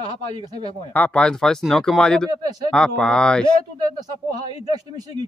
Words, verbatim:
Rapariga, sem vergonha. Rapaz, não faz isso não, que o marido... Rapaz. Deita o dedo nessa porra aí, deixa de me seguir.